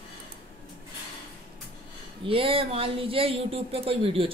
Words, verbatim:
ये मान लीजिए यूट्यूब पे कोई वीडियो